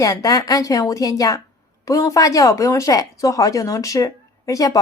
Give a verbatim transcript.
简单，安全无添加，不用发酵，不用晒，做好就能吃，而且保